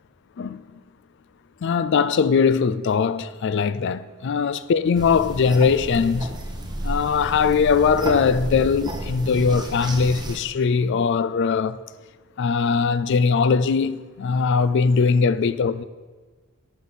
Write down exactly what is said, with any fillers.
Uh, that's a beautiful thought. I like that. Uh, speaking of generations, uh, have you ever uh, delved into your family's history or uh, uh, genealogy? Uh, I've been doing a bit of it.